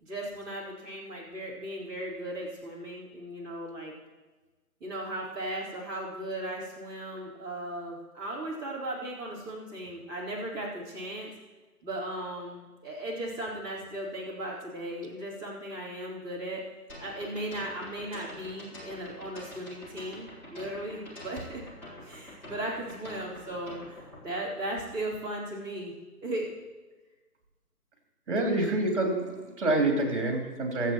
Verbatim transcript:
just when I became like very, being very good at swimming, and you know, like, you know, how fast or how good I swim. Uh, I always thought about being on the swim team. I never got the chance, but um, it's just something I still think about today. It's just something I am good at. I, it may not, I may not be in a, on the swimming team, literally, but but I can swim, so that that's still fun to me. Well, you, you can try it again. You can try it.